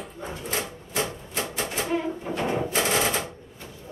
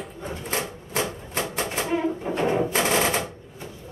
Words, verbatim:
(no speech)